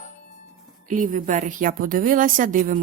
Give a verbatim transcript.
Лівий берег я подивилася, дивимося.